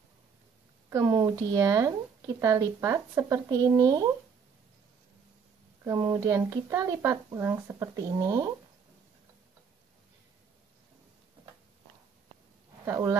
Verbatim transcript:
Kemudian kita lipat seperti ini. Kemudian kita lipat ulang seperti ini. Kita ulang.